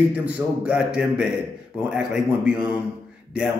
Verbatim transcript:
treat them so goddamn bad, but don't act like he want to be on down